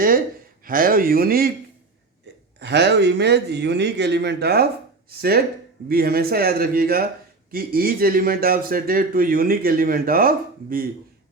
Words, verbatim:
have unique have image unique element of set B। हमेशा याद रखिएगा कि each element of set A to unique element of B।